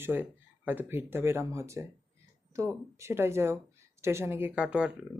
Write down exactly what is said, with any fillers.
হয়তো ফিরতে হবে এরম হচ্ছে। তো সেটাই, যাই হোক স্টেশনে গিয়ে কাটোয়ার